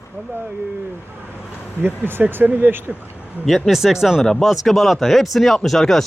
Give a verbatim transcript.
Vallahi yetmiş sekseni geçtik. yetmiş seksen lira. Baskı balata. Hepsini yapmış arkadaş.